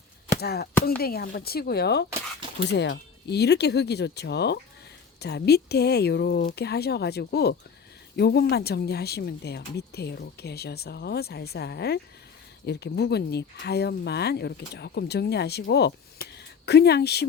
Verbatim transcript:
자, 똥댕이 한번 치고요. 보세요. 이렇게 흙이 좋죠. 자, 밑에 요렇게 하셔가지고 요것만 정리하시면 돼요. 밑에 요렇게 하셔서 살살 이렇게 묵은 잎 하얀만 이렇게 조금 정리하시고 그냥 심